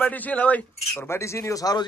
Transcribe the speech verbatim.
medicine है भाई और मेडिसिन यो सारो